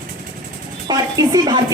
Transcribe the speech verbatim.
और इसी भारतीय